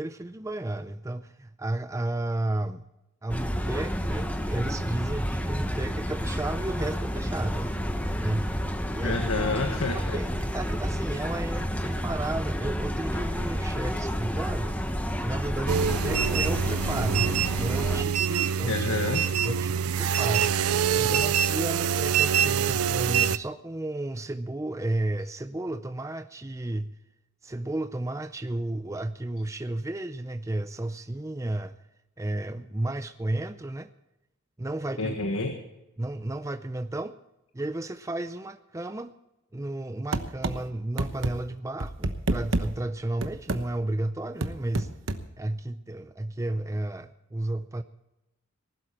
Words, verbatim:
filho de baiana. Então, a, a, a mulher, né, eles dizem que a mulher que é capixaba e o resto é fechado. Né? Uhum. Assim, ela é preparada. Eu, eu tenho um chefe escritório, na verdade, é o preparo. É o só com cebola, é, cebola, tomate, cebola, tomate, o, aqui o cheiro verde, né, que é salsinha, é, mais coentro, né, não vai, uhum. não, não vai pimentão, e aí você faz uma cama, no, uma cama na panela de barro, tradicionalmente, não é obrigatório, né, mas aqui, aqui é, é, usa